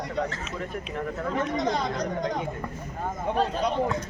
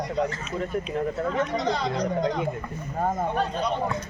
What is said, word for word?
গাড়ি করেছে তিন হাজার টাকা তিন হাজার টাকা নিয়ে গেছে।